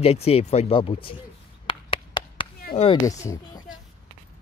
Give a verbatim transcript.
De szép vagy, babuci. Ó, de szép vagy.